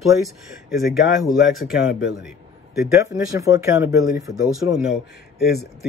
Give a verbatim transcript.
place is a guy who lacks accountability. The definition for accountability, for those who don't know, is the